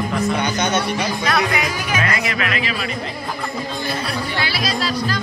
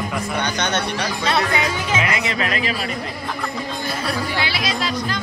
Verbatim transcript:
ಬೆಳಗ್ಗೆ ಬೆಳಗ್ಗೆ ಮಾಡಿದ್ವಿ. ಬೆಳಗ್ಗೆ ದರ್ಶನ